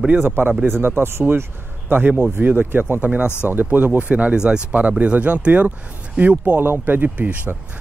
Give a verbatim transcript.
Para-brisa, para-brisa ainda está sujo, está removido aqui a contaminação. Depois eu vou finalizar esse para-brisa dianteiro e o polão pé de pista.